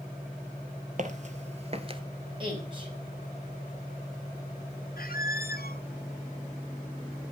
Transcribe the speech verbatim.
H.